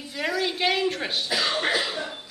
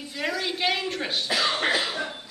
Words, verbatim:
Very dangerous.